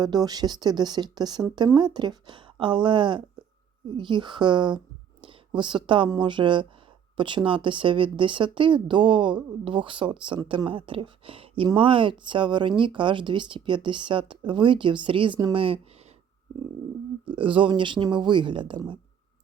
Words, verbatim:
до шістдесят сантиметрів, але їх висота може починатися від десяти до двохсот сантиметрів. І мають ця Вероніка аж двісті п'ятдесят видів з різними зовнішніми виглядами.